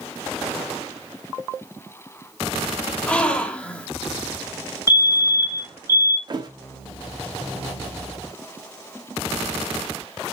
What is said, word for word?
(no speech)